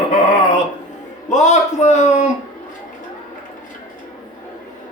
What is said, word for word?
Lachlan!